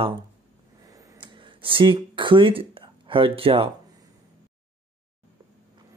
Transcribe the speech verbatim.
She quit her job.